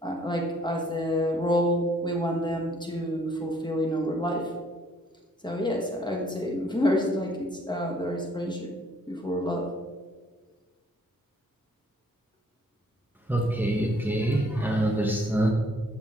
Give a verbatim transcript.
uh, like as a role we want them to fulfill in our life. So yes, I would say first, like it's uh, there is friendship before love. Okay, okay. Uh, there's uh,